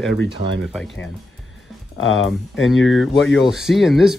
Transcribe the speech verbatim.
every time if I can. Um, and you're, what you'll see in this